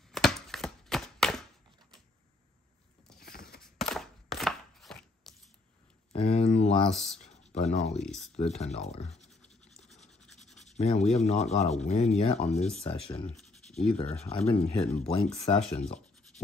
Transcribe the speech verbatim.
And last but not least, the ten dollar. Man, we have not got a win yet on this session either. I've been hitting blank sessions